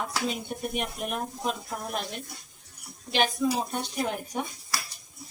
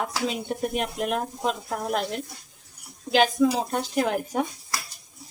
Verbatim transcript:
पाच मिनिटं तरी आपल्याला परतावं लागेल. गॅस मोठाच ठेवायचा.